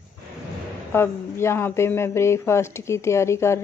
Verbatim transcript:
अब यहाँ पे मैं ब्रेकफास्ट की तैयारी कर